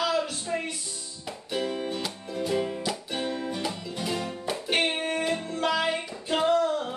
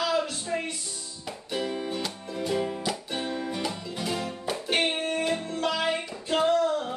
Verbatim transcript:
outer space.